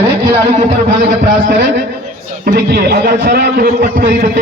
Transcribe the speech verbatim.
खिलाड़ी के ऊपर उठाने का प्रयास करें। देखिए अगर सरल रूप पट कर